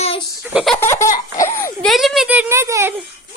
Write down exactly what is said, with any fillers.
Deli midir nedir?